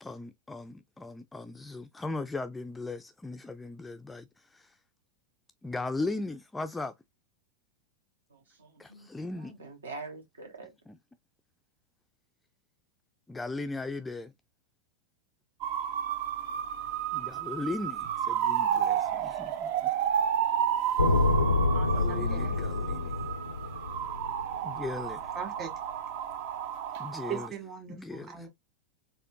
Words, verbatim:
on on on on Zoom. How many of you have been blessed? How many of you have been blessed by it? Galini, what's up? Galini. Been very good. Galini, are you there? Galini said being blessed. Galini, Galini. Gale. Prophet. It's been wonderful. I